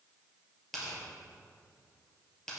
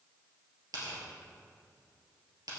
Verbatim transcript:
(no speech)